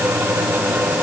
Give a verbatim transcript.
(no speech)